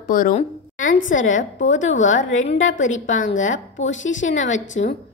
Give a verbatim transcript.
போகிறோம். ஆன்சரை பொதுவாக ரெண்டாக பிரிப்பாங்க, பொசிஷனை வச்சும்